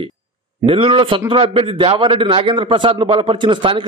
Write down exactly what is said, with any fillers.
నెల్లూరులో స్వతంత్ర అభ్యర్థి దేవారెడ్డి నాగేంద్ర ప్రసాద్ ను బలపరిచిన స్థానిక